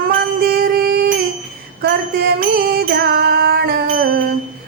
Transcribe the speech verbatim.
मंदिरी करते मी ध्यान,